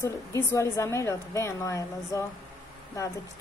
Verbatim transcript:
visualizar melhor, tá vendo? Ó, elas, ó, dado aqui